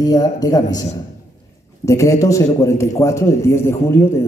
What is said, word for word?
Día de la misa. Decreto cero cuarenta y cuatro del diez de julio de